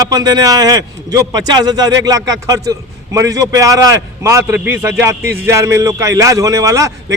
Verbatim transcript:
अपन देने आए हैं जो पचास हजार एक लाख का खर्च मरीजों पे आ रहा है, मात्र बीस हजार तीस हजार में इन लोग का इलाज होने वाला।